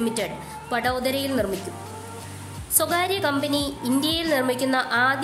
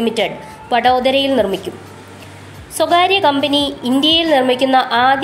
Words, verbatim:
Limited വഡോദരയിൽ നിർമ്മിക്കും. സ്വകാര്യ company ഇന്ത്യയിൽ നിർമ്മിക്കുന്ന ആദ്യ